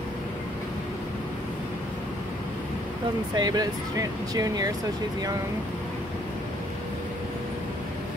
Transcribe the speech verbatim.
Doesn't say, but it's Junior, so she's young.